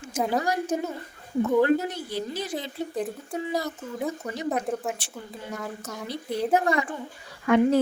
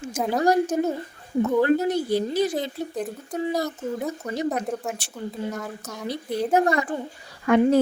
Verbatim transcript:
ధనవంతులు గోల్డుని ఎన్ని రేట్లు పెరుగుతున్నా కూడా కొని భద్రపరుచుకుంటున్నారు కానీ పేదవారు అన్ని